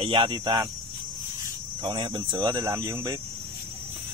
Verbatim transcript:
da titan. Còn này bình sữa để làm gì không biết.